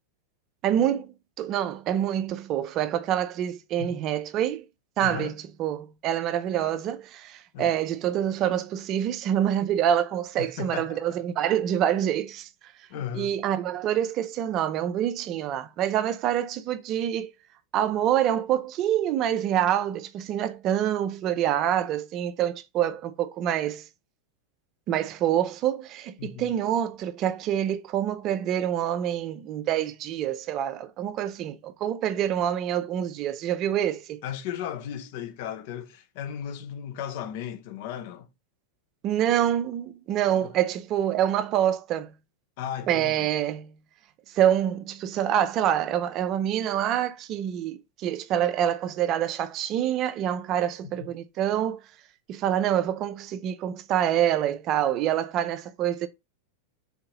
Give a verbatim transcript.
É muito não, é muito fofo. É com aquela atriz Anne Hathaway, sabe, Aham. tipo, ela é maravilhosa, Hã. eh, de todas as formas possíveis, ela é maravilho ela consegue ser maravilhosa em vários de vários jeitos. Aham. E ai, o ator eu esqueci o nome, é um bonitinho lá. Mas é uma história, tipo, de amor, é um pouquinho mais real, do tipo assim, não é tão floreado, assim, então, tipo, é um pouco mais mais fofo. E Uhum. tem outro que é aquele Como Perder um Homem em dez Dias, sei lá, alguma coisa assim, Como Perder um Homem em Alguns Dias. Você já viu esse? Acho que eu já vi isso daí, cara, que é é um lance de um casamento, não é, não? Não, não, Hã. é tipo, é uma aposta. Ah, entendi. Eh, são, tipo, são ah, sei lá, é uma é uma menina lá que que, tipo, ela ela é considerada chatinha e é um cara super Uhum. bonitão, que fala: "Não, eu vou conseguir conquistar ela e tal", e ela tá nessa coisa